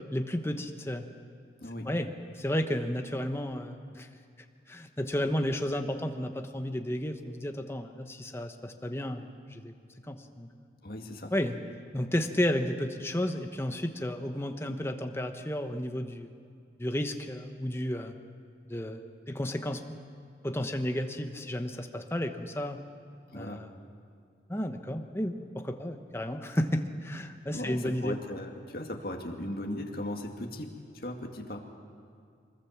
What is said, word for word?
Les plus petites, heu, Oui. ouais, c'est vrai que naturellement, heu, naturellement les choses importantes, on n'a pas trop envie de les déléguer parce qu'on se dit: «Attends, attends, là si ça se passe pas bien, j'ai des conséquences», donc heu, Oui, c'est ça. oui, donc tester avec des petites choses et puis ensuite, heu, augmenter un peu la température au niveau du du risque, heu, ou du, heu, de des conséquences potentielles négatives si jamais ça se passe mal et comme ça, heu Voilà. ah d'accord, oui, oui, pourquoi pas, ouais, carrément. Ouais, c'est Ouais, une ça bonne pourrait idée. être, heu, tu vois, ça pourrait être une une bonne idée de commencer petit, tu vois? Petit pas.